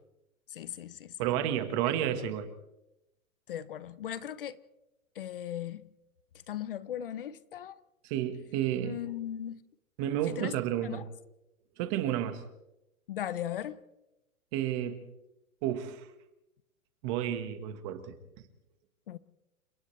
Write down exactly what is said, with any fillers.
Sí, sí, sí, sí. Probaría, probaría eso igual. Estoy de acuerdo. Bueno, creo que, eh, que estamos de acuerdo en esta. Sí, eh, Mm, me, me si gustó tenés esa una pregunta. más, Yo tengo una más. dale, a ver. Eh, uf, voy, voy fuerte.